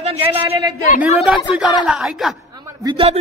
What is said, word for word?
निवेदन स्वीकारायला ऐका विद्यापीठ